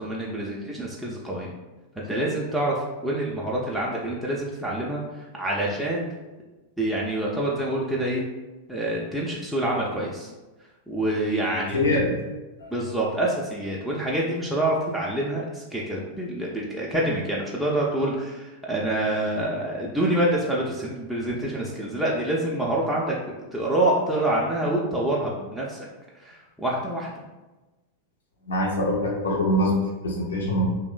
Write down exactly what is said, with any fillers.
من البرزنتيشن سكيلز قويه. فانت لازم تعرف وايه المهارات اللي عندك اللي انت لازم تتعلمها علشان يعني يعتبر زي ما بقول كده ايه آه، تمشي في سوق العمل كويس. ويعني اساسيات. بالظبط اساسيات، والحاجات دي مش هتعرف تتعلمها سك- كده بال- بالاكاديميك. يعني مش هتقدر تقول انا ادوني ماده اسمها برزنتيشن سكيلز، لا دي لازم مهارات عندك تقرا تقرا عنها وتطورها بنفسك واحده واحده. انا عايز اقول لك برضه بمناسبه البرزنتيشن